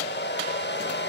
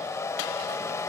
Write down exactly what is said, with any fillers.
(no speech)